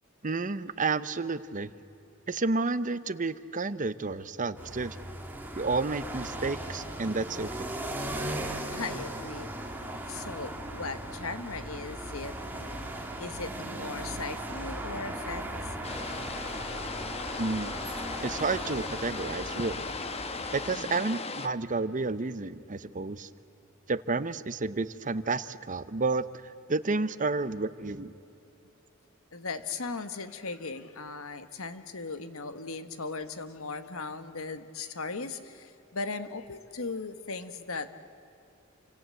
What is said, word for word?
Mm, absolutely. It's a reminder to be kinder to ourselves too. We all make mistakes, and that's okay. I agree. So, what genre is it? Is it more sci-fi or fantasy? Mm. It's hard to categorize, really. It has element of magical realism, I suppose. The premise is a bit fantastical, but the themes are very. That sounds intriguing. I tend to, you know, lean towards a more grounded stories, but I'm open to things that